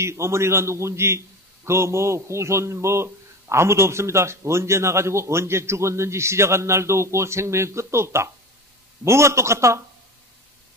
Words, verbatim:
어머니가 누군지 그 뭐 후손 뭐 아무도 없습니다. 언제 나가지고 언제 죽었는지 시작한 날도 없고 생명의 끝도 없다. 뭐가 똑같다?